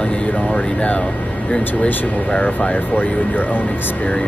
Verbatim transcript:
You don't already know. Your intuition will verify it for you in your own experience.